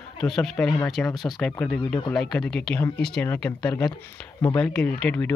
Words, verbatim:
तो सबसे पहले हमारे चैनल को सब्सक्राइब कर दे, वीडियो को लाइक कर दे, क्योंकि हम इस चैनल के अंतर्गत मोबाइल के रिलेटेड वीडियो